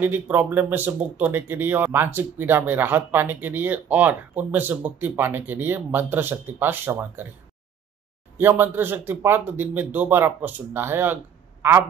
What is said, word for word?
शारीरिक प्रॉब्लम में से मुक्त होने के लिए और मानसिक पीड़ा में राहत पाने के लिए और उनमें से मुक्ति पाने के लिए मंत्र शक्तिपाठ श्रवण करें। यह मंत्र शक्तिपाठ दिन में दो बार आपको सुनना है। आप